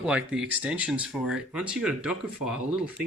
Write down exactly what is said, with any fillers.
like the extensions for it. Once you got a Docker file, a little thing